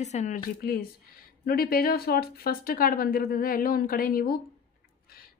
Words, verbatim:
This energy please. ನೋಡಿ, page of swords first card ಬಂದಿರೋದ್ರಿಂದ ಎಲ್ಲೋ ಒಂದು ಕಡೆ ನೀವು